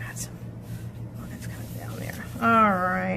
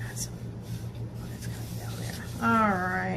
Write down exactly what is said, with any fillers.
That's, oh, that's coming down there. All right.